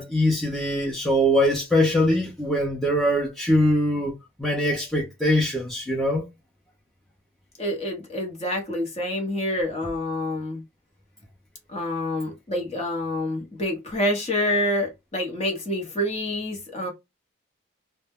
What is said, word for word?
easily. So I especially when there are too many expectations, you know. It, it exactly same here. Um, um, like um, big pressure like makes me freeze. Um,